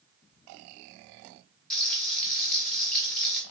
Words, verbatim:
(no speech)